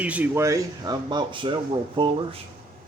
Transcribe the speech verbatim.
Easy way. I've bought several pullers